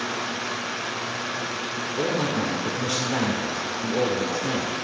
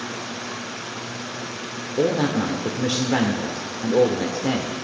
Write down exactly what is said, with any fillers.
All that night the commission ran for us, and all the next day.